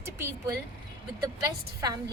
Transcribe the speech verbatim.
people with the best family.